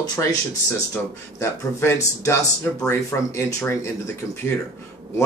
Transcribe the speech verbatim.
filtration system that prevents dust and debris from entering into the computer.